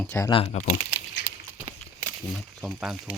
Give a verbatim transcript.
ชาล่าครับผมมาชมปาล์มทุ่ง